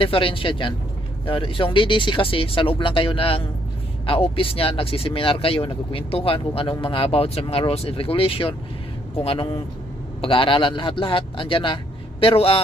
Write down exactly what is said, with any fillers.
Diferensya dyan. Isang D D C kasi sa loob lang kayo ng uh, office niya, nagsiseminar kayo, nagkukwentuhan kung anong mga about sa mga rules and regulation, kung anong pag-aaralan lahat-lahat, andyan na. Pero ang uh,